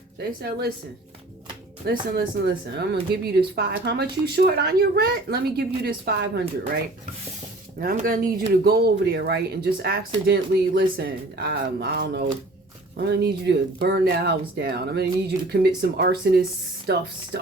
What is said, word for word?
They said, listen, listen, listen, listen. I'm going to give you this five. How much you short on your rent? Let me give you this five hundred, right? Now I'm going to need you to go over there, right? And just accidentally, listen, um, I don't know. I'm going to need you to burn that house down. I'm going to need you to commit some arsonist stuff, stuff.